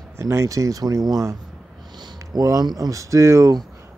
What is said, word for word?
in nineteen twenty-one. Well, I'm, I'm still